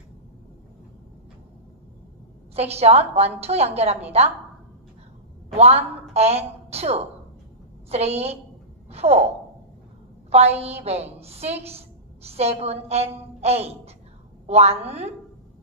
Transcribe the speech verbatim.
섹션 일, 이 연결합니다. one and two, three, four, five and six, seven and eight, one,